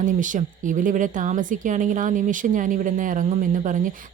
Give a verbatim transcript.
നിമിഷം ഇവളിവിടെ താമസിക്കുകയാണെങ്കിൽ ആ നിമിഷം ഞാനിവിടെ നിന്ന് ഇറങ്ങുമെന്ന് പറഞ്ഞ്